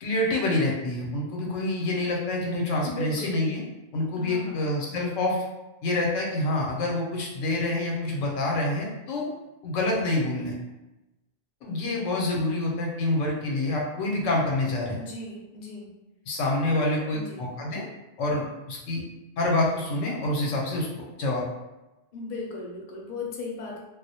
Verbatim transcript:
Clarity बनी रहती है। उनको भी कोई ये नहीं लगता है कि नहीं ट्रांसपेरेंसी बिल्कुल। नहीं है। उनको भी एक हाँ, अ, सेल्फ ऑफ ये रहता है कि हाँ, अगर वो कुछ दे रहे हैं या कुछ बता रहे हैं तो वो गलत नहीं बोल रहे हैं। तो ये बहुत ज़रूरी होता है टीम वर्क के लिए। आप कोई भी काम करने जा रहे हैं, जी, जी, सामने वाले को एक जी। मौका दें और उसकी हर बात को सुनें और उस हिसाब से उसको जवाब दें। बिल्कुल, बिल्कुल, बहुत सही बात